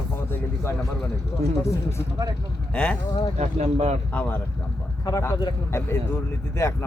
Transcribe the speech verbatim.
ক্ষমতা গেলি কয় নাম্বার বানাইবো হ্যাঁ এক নাম্বার আমার এক নাম্বার খারাপ কাজের এক নাম্বার এই দুর্নীতিতে এক